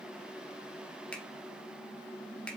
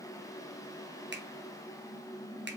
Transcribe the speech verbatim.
(no speech)